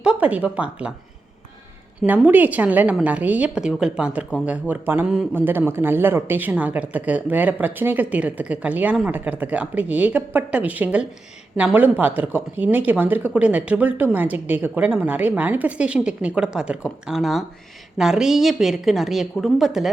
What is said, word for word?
இப்போ பதிவை பார்க்கலாம். நம்முடைய சேனலில் நம்ம நிறைய பதிவுகள் பார்த்துருக்கோங்க. ஒரு பணம் வந்து நமக்கு நல்ல ரொட்டேஷன் ஆகிறதுக்கு, வேறு பிரச்சனைகள் தீர்றதுக்கு, கல்யாணம் நடக்கிறதுக்கு, அப்படி ஏகப்பட்ட விஷயங்கள் நம்மளும் பார்த்துருக்கோம். இன்றைக்கி வந்திருக்கக்கூடிய இந்த ட்ரிபிள் டூ மேஜிக் டேக்கு கூட நம்ம நிறைய மேனிஃபெஸ்டேஷன் டெக்னிக் கூட பார்த்துருக்கோம். ஆனால் நிறைய பேருக்கு நிறைய குடும்பத்தில்